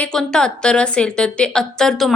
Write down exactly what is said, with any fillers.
कोणतं अत्तर असेल तर ते अत्तर तुम्हाला